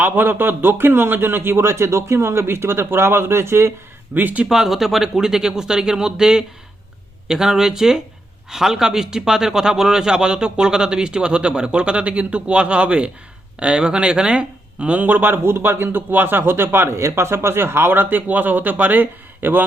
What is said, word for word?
আবহাওয়া দপ্তর দক্ষিণবঙ্গের জন্য কি বলেছে, দক্ষিণবঙ্গে বৃষ্টিপাতের পূর্বাভাস রয়েছে, বৃষ্টিপাত হতে পারে কুড়ি থেকে একুশ তারিখের মধ্যে। এখানে রয়েছে হালকা বৃষ্টিপাতের কথা বলে রয়েছে আপাতত। কলকাতাতে বৃষ্টিপাত হতে পারে, কলকাতাতে কিন্তু কুয়াশা হবে। এখানে এখানে মঙ্গলবার বুধবার কিন্তু কুয়াশা হতে পারে। এর পাশাপাশি হাওড়াতে কুয়াশা হতে পারে এবং